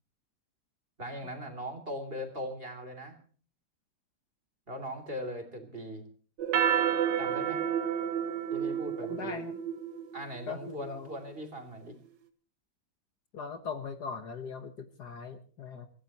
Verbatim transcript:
หลังจากนั้นน่ะน้องตรงเดินตรงยาวเลยนะแล้วน้องเจอเลยตึกปีจำได้ไหมที่พี่พูดแบบได้อ่าไหนลองทวนทวนให้พี่ฟังหน่อยดิเราก็ตรงไปก่อนแล้วเลี้ยวไปตึกซ้ายใช่ไหมครับ